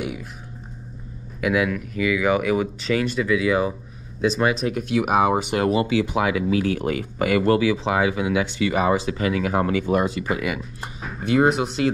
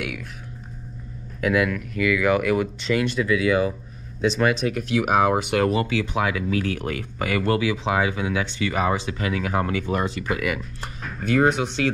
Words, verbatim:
save. And then here you go, it will change the video. This might take a few hours, so it won't be applied immediately, but it will be applied for the next few hours depending on how many blurs you put in. Viewers will see